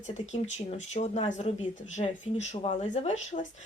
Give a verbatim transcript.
таким чином, що одна з робіт вже фінішувала і завершилась,